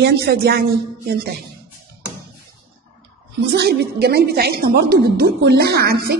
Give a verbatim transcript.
ينفد يعني ينتهي. مظاهر الجمال بتاعتنا برضو بتدور كلها عن فكرة